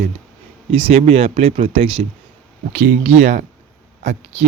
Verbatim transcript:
hii sehemu ya apply protection ukiingia